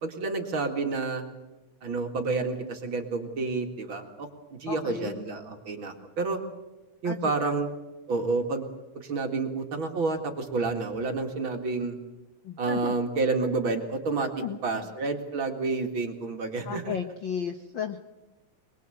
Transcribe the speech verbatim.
'Pag sila nagsabi na ano, "Babayaran kita sa gan'tong date," 'di ba? Ok G ako Okey. diyan na okey na ako. Pero Ah, yung G ka. parang oo, 'pag 'pag sinabing, "Utang ako, ah," tapos wala na, wala ng sinabing, um, kailan magbabayad, automatic pass, red flag waving kumbaga. Ah, ekis.